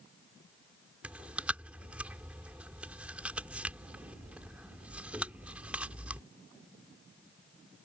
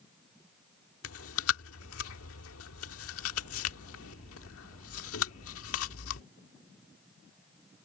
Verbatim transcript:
(no speech)